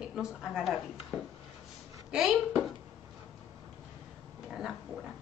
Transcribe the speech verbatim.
nos haga la vida. ¿Ok? Véanla por acá.